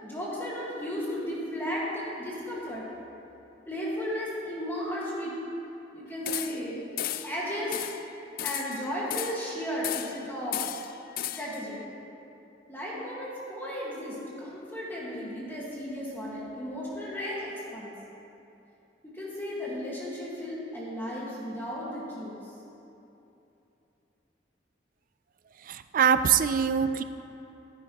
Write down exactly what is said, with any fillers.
Jokes are not used to deflect discomfort. Playfulness emerges with, you can say, edges, and joyful sheer instead of strategy. Light moments coexist comfortably with a serious one and emotional range expands. You can say the relationship feels alive without the cues. Absolutely.